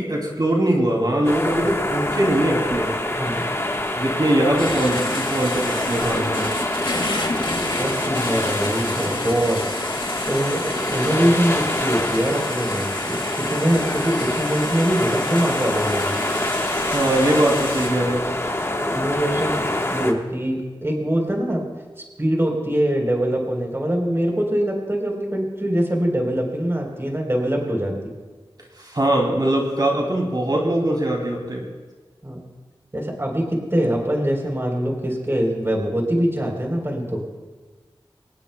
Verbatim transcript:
Explore नहीं हुआ, वहाँ लोग पहुँचे नहीं है जितने यहाँ पे पहुँचे हाँ ये बात सही है। एक वो होता है ना स्पीड होती है डेवलप होने का, मतलब मेरे को तो ये लगता है कि अपनी कंट्री जैसे अभी डेवलपिंग में आती है ना, डेवलप्ड हो जाती है। हाँ मतलब का अपन बहुत लोगों से आगे होते हैं। हाँ जैसे अभी कितने अपन जैसे मान लो किसके बहुत ही भी चाहते हैं ना अपन तो